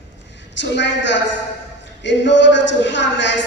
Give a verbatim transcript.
To learn that in order to harness